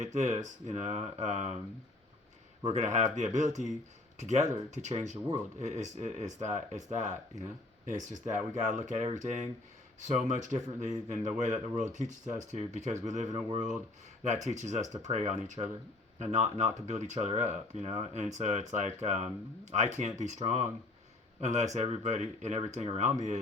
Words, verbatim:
this, you know, um, we're going to have the ability together to change the world. It, it's, it, it's that, it's that, you know, it's just that we got to look at everything so much differently than the way that the world teaches us to, because we live in a world that teaches us to prey on each other and not, not to build each other up, you know? And so it's like, um, I can't be strong unless everybody and everything around me is